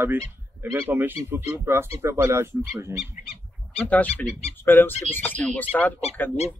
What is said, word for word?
sabe, eventualmente no futuro próximo trabalhar junto com a gente. Fantástico, Felipe. Esperamos que vocês tenham gostado. Qualquer dúvida,